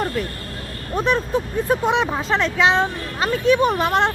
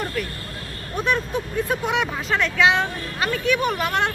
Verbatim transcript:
করবে, ওদের তো কিছু করার ভাষা নাই। কারণ আমি কি বলবো, আমার